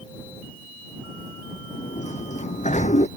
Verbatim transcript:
(no speech)